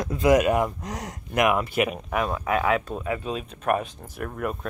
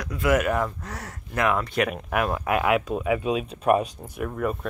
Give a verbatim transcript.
But, um, no, I'm kidding. I'm, I, I, I believe that Protestants are real Christians.